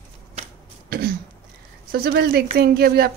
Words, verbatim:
सबसे पहले देखते हैं कि अभी आप